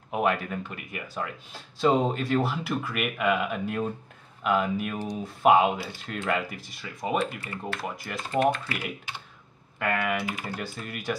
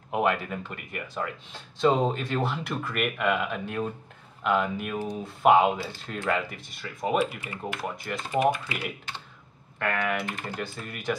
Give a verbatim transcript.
Oh, I didn't put it here, sorry. So if you want to create a, a new a new file that's actually relatively straightforward, you can go for G S four create, and you can just really just